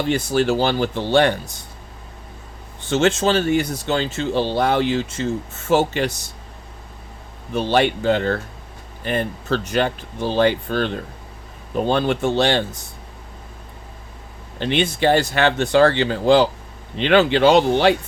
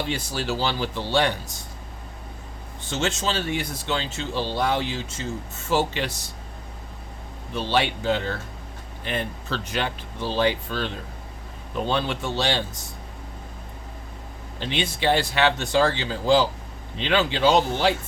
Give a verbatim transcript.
obviously the one with the lens. So which one of these is going to allow you to focus the light better and project the light further? The one with the lens. And these guys have this argument, well, you don't get all the light